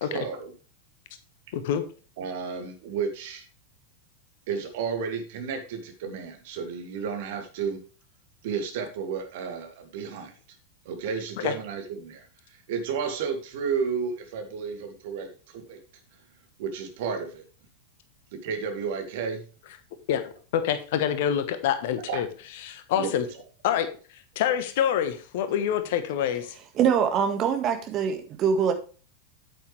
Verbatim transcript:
Okay. Mm-hmm. um, which is already connected to command, so that you don't have to be a step away, uh, behind. Okay, so okay. Gemini's in there. It's also through, if I believe I'm correct, Click, which is part of it. The K W I K. Yeah, okay. I got to go look at that then too. Awesome. Yeah. All right. Terry Story, what were your takeaways? You know, um, going back to the Google